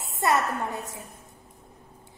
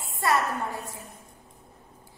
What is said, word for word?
સાત મળે છે।